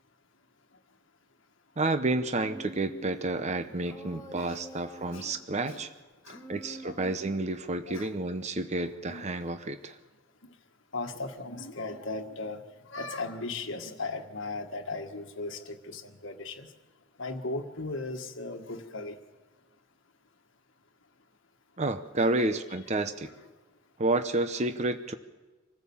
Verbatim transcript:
I've been trying to get better at making pasta from scratch. It's surprisingly forgiving once you get the hang of it. Pasta from scratch. That uh, that's ambitious. I admire that. I usually stick to simpler dishes. My go-to is uh, good curry. Oh, curry is fantastic. What's your secret to?